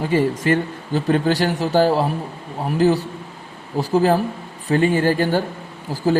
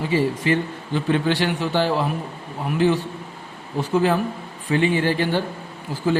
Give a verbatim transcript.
okay okay, फिर जो preparation होता है हम हम भी उस उसको भी हम फिलिंग एरिया के अंदर उसको